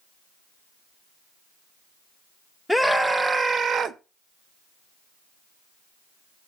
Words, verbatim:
(no speech)